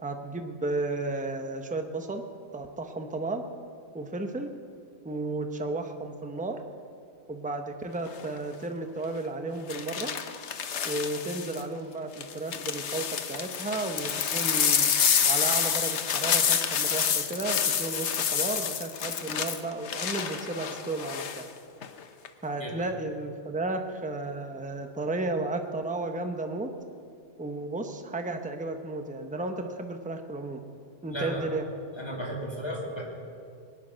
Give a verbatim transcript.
هتجيب آه، شوية بصل تقطعهم طبعا وفلفل وتشوحهم في النار، وبعد كده ت- ترمي التوابل عليهم بالمرة، وتنزل عليهم بقى في الفراخ بالصلصة بتاعتها، وتكون على أعلى درجة حرارة تسخن مرة واحدة كده، تكون نص حمار، بعد كده تهدي النار بقى وتقلب وتسيبها تستوي مع نفسها. هتلاقي الفراخ آه، طرية معاك طراوة جامدة موت. وبص حاجة هتعجبك موت يعني، ده لو انت بتحب الفراخ في العموم. انت لا ايه انا الدنيا؟ انا بحب الفراخ وبحب